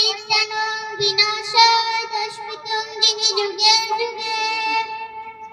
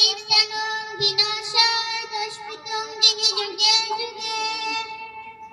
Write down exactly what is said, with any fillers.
विनाशाय दुष्कृतं जिनि जुगे जुगे